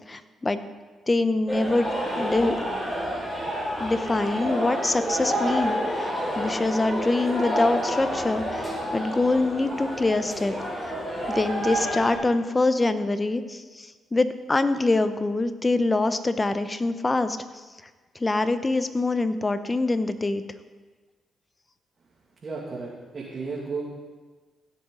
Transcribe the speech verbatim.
but they never de- define what success means. Wishes are dream without structure, but goal need to clear step. When they start on first January with unclear goal, they lost the direction fast. Clarity is more important than the date. Yeah, correct. A clear goal